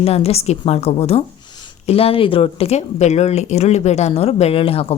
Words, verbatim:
ಇಲ್ಲಾಂದರೆ ಸ್ಕಿಪ್ ಮಾಡ್ಕೋಬೋದು. ಇಲ್ಲಾಂದರೆ ಇದರೊಟ್ಟಿಗೆ ಬೆಳ್ಳುಳ್ಳಿ ಈರುಳ್ಳಿ ಬೇಡ ಅನ್ನೋರು ಬೆಳ್ಳುಳ್ಳಿ ಹಾಕೋ